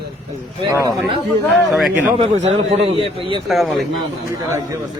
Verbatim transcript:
সব একই না, ফটো